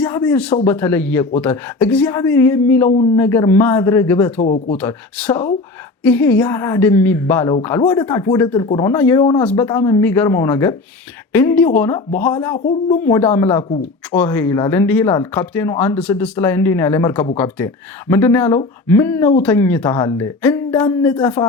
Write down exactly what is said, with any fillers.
እግዚአብሔር ሰው በተለየ ቁጥር እግዚአብሔር የሚለውን ነገር ማድረግ በተወ ቁጥር ሰው ይሄ ያራድ የሚባለው ቃል ወደ ታች ወደ ጥልቁ ነውና የዮናስ በጣም የሚገርመው ነገር እንዲህ ሆነ። በኋላ ሁሉም ወደ አምላኩ ጮኸ ይላል። እንዲህ ይላል ካፕቴኑ አንድ ስድስት ላይ እንዲህ ነው ያለ መርከቡ ካፕቴን ምንድነው ያለው? ምን ነው ተኝተሃል? እንዳንጠፋ